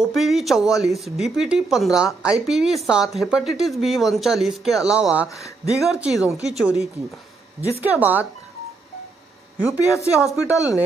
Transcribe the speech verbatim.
O P V चौवालीस, D P T पंद्रह, I P V सात, हेपेटाइटिस बी उनचालीस के अलावा दीगर चीज़ों की चोरी की, जिसके बाद U P S C hospital ने